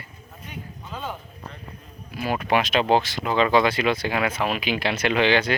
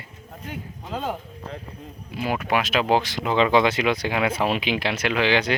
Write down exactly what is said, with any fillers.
মোট পাঁচটা বক্স ঢোকার কথা ছিল, সেখানে সাউন্ড কিং ক্যান্সেল হয়ে গেছে।